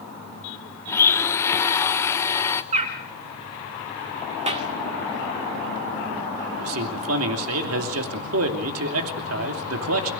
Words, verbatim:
See, the Fleming estate has just employed me to expertise the collection.